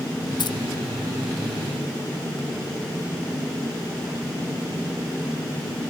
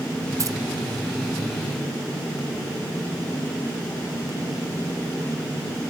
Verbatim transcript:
(no speech)